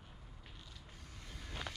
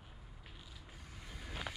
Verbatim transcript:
(no speech)